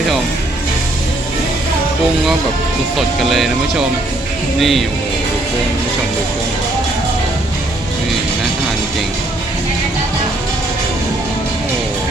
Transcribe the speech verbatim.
ผู้ชมกุ้งก็แบบสดๆกันเลยนะผู้ชมนี่โอ้โหดูกุ้งผู้ชมดูกุ้งนี่น่าทานจริง